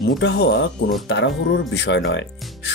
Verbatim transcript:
মোটা হওয়া কোনো তাড়াহুড়োর বিষয় নয়।